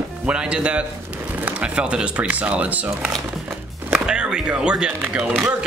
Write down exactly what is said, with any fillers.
when I did that, I felt that it was pretty solid, so there we go. We're getting it going. We're